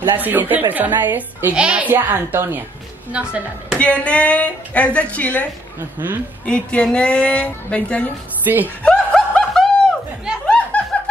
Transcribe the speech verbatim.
La siguiente persona es Ignacia Ey. Antonia. No se la ve. Tiene... es de Chile. Uh-huh. Y tiene... veinte años. Sí.